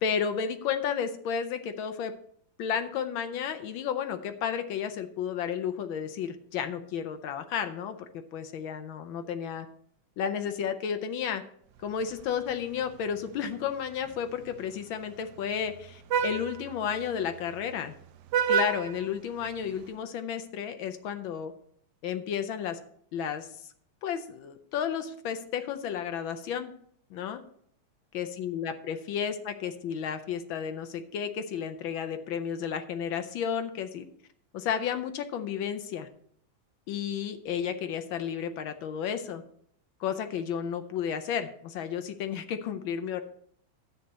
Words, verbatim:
Pero me di cuenta después de que todo fue plan con maña, y digo, bueno, qué padre que ella se pudo dar el lujo de decir: "Ya no quiero trabajar", ¿no? Porque, pues, ella no no tenía la necesidad que yo tenía. Como dices, todo se alineó, pero su plan con maña fue porque precisamente fue el último año de la carrera. Claro, en el último año y último semestre es cuando empiezan las las, pues, todos los festejos de la graduación, ¿no? Que si la prefiesta, que si la fiesta de no sé qué, que si la entrega de premios de la generación, que si o sea, había mucha convivencia, y ella quería estar libre para todo eso, cosa que yo no pude hacer. O sea, yo sí tenía que cumplir mi hor